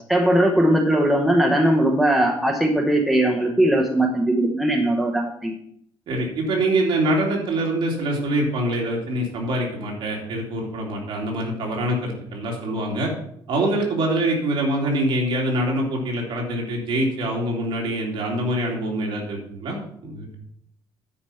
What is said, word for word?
கஷ்டப்படுற குடும்பத்துல உள்ளவங்க நடனம் ரொம்ப ஆசைப்பட்டு செய்யறவங்களுக்கு இலவசமா செஞ்சு குடுக்கணும்னு என்னோட ஒரு ஆசை. சரி. இப்ப நீங்க இந்த நடனத்திலிருந்து சிலர் சொல்லியிருப்பாங்களே, இத வச்சு நீ சம்பாரிக்க மாட்ட, எதுக்கும் உருப்பட மாட்ட, அந்த மாரி தவறான கருத்துக்கள்லாம் சொல்லுவாங்க. அவங்களுக்கு பதிலளிக்கும் விதமாக நீங்க எங்கேயாவது நடன போட்டியில கலந்துகிட்டு, ஜெயிச்சு அவங்க முன்னாடி இந்த அந்த மாரி அனுபவம் ஏதாவது இருக்குங்களா? உங்ககிட்ட?